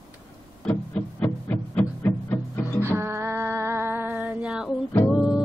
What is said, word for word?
Hanya untuk